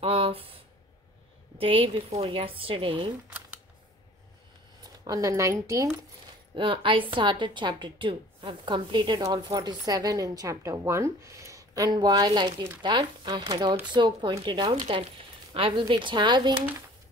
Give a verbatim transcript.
of day before yesterday, on the nineteenth, uh, I started chapter two. I've completed all forty-seven in chapter one. And while I did that, I had also pointed out that I will be having